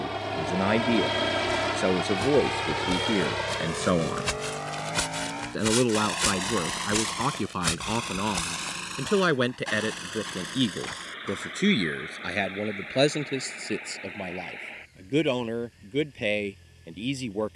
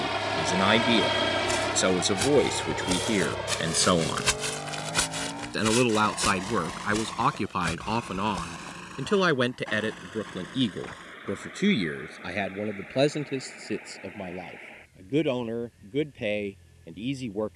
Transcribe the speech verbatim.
is an idea, so is a voice which we hear, and so on. And a little outside work, I was occupied off and on until I went to edit the Brooklyn Eagle, where for two years I had one of the pleasantest sits of my life. A good owner, good pay, and easy work